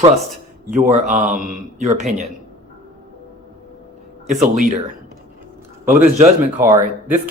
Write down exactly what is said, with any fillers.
trust your um your opinion. It's a leader. But with this Judgment card, this